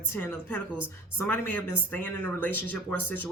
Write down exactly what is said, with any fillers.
Ten of Pentacles, somebody may have been staying in a relationship or a situation